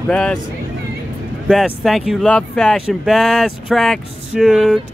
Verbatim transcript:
Best, best, thank you, Love Fashion, best tracksuit.